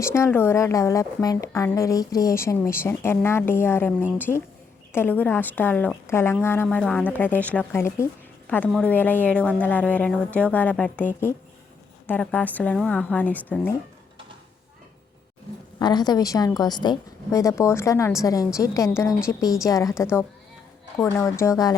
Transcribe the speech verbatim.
National rural development and recreation machine N R D R M నుంచి తెలుగు రాష్ట్రాల్లో తెలంగాణ మరియు ఆంధ్రప్రదేశ్లో కలిపి పదమూడు వేల ఏడు వందల అరవై రెండు ఉద్యోగాల భర్తీకి దరఖాస్తులను ఆహ్వానిస్తుంది. అర్హత విషయానికి వస్తే వివిధ పోస్టులను అనుసరించి టెన్త్ నుంచి పీజీ అర్హతతో కూడిన ఉద్యోగాలు